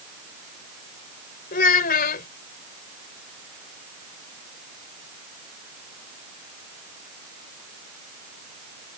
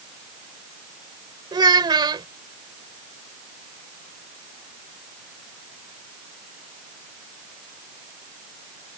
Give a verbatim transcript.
Mama.